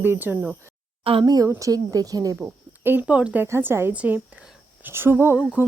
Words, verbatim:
এর জন্য আমিও ঠিক দেখে নেব। এরপর দেখা যায় যে শুভ ঘুম